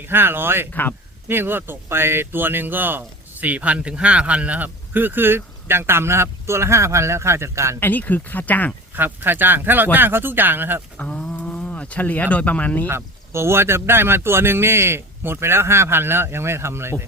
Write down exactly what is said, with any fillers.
อีกห้าร้อยครับนี่ก็ตกไปตัวหนึ่งก็สี่พันถึงห้าพันแล้วครับคือคืออย่างต่ำนะครับตัวละห้าพันแล้วค่าจัดการอันนี้คือค่าจ้างครับค่าจ้างถ้าเราจ้างเขาทุกอย่างนะครับอ๋อเฉลี่ยโดยประมาณนี้ครับวัวจะได้มาตัวหนึ่งนี่หมดไปแล้วห้าพันแล้วยังไม่ทำอะไรเลย